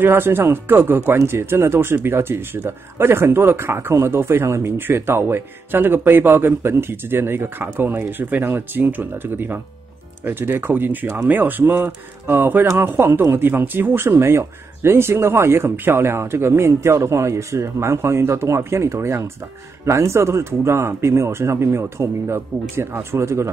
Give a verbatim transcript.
就它身上各个关节真的都是比较紧实的，而且很多的卡扣呢都非常的明确到位，像这个背包跟本体之间的一个卡扣呢也是非常的精准的，这个地方，哎，直接扣进去啊，没有什么呃会让它晃动的地方，几乎是没有。人形的话也很漂亮啊，这个面雕的话呢也是蛮还原到动画片里头的样子的，蓝色都是涂装啊，并没有身上并没有透明的部件啊，除了这个软。